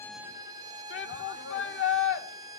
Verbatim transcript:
Triple Spirit!